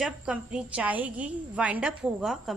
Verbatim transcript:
जब कंपनी चाहेगी wind up होगा